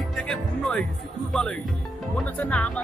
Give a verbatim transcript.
থেকে পূর্ণ হয়ে গেছে, দুর্বল হয়ে গেছে, মনে হচ্ছে না আমার